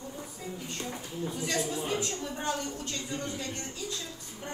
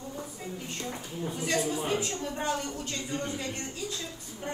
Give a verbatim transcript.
У зв'язку з тим, що ми брали участь у розгляді інших справ.